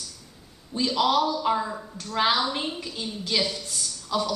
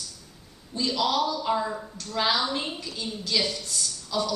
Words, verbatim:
We all are drowning in gifts of